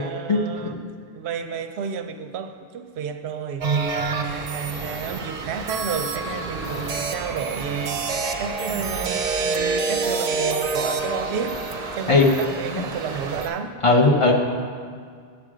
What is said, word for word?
vậy vậy thôi giờ mình cũng có một chút việc rồi thì à, hẹn à, ông dịp khác đó rồi anh em mình cùng trao đổi các cái các câu lạc bộ và cái đó tiếp xem Ê, mình là cái câu lạc bộ đó lắm. ừ ừ